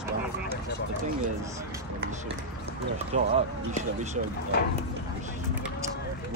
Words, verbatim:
Well, the thing is, you should, we are still up. You should, we should, uh, we should